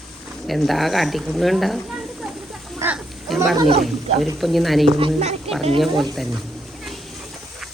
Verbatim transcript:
എന്താ കാട്ടിക്കുന്നുണ്ട? ഞാൻ പറഞ്ഞില്ലേ അവരിപ്പം ഇനി നനയുമെന്ന് പറഞ്ഞ പോലെ തന്നെ.